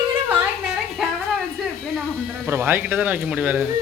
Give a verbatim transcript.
அப்புறம் வாய்க்கிட்ட தானே வைக்க முடியும். வேறு